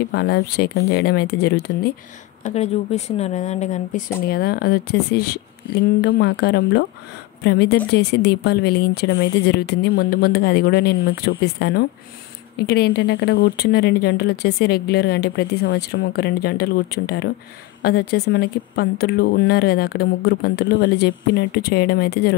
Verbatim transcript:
పాలాభిషేకం చేయడం అయితే జరుగుతుంది. అక్కడ చూపిస్తున్నారు కదా, అంటే కనిపిస్తుంది కదా, అది వచ్చేసి లింగం ఆకారంలో ప్రమిదలు చేసి దీపాలు వెలిగించడం అయితే జరుగుతుంది. ముందు ముందుగా అది కూడా నేను మీకు చూపిస్తాను. ఇక్కడ ఏంటంటే అక్కడ కూర్చున్న రెండు జంటలు వచ్చేసి రెగ్యులర్గా అంటే ప్రతి సంవత్సరం ఒక రెండు జంటలు కూర్చుంటారు. అది వచ్చేసి మనకి పంతులు ఉన్నారు కదా, అక్కడ ముగ్గురు పంతులు వాళ్ళు చెప్పినట్టు చేయడం అయితే జరుగుతుంది.